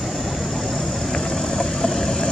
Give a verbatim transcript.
(no speech)